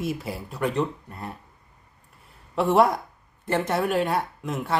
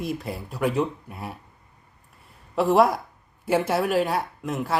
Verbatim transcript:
ที่แผงจรยุทธ์นะฮะก็คือว่าเตรียมใจไว้เลยนะฮะหนึ่งคัน